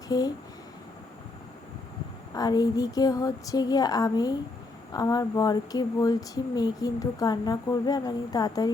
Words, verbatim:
খেয়ে। আর এইদিকে হচ্ছে গিয়ে আমি আমার বরকে বলছি মেয়ে কিন্তু কান্না করবে, আমরা কিন্তু তাড়াতাড়ি